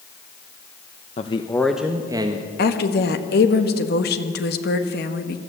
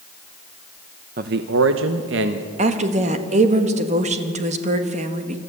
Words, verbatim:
of the origin and... After that, Abram's devotion to his bird family be